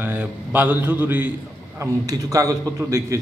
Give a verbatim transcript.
বাদল চৌধুরী কিছু কাগজপত্র দেখিয়েছে।